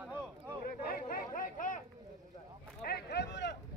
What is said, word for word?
Hey, hey, hey, hey! Hey, hey,